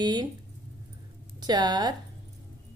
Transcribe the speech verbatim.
तीन चार